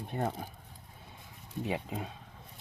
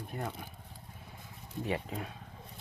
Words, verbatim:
พี่น้องเบียด